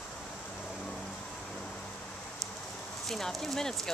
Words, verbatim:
See, now a few minutes ago,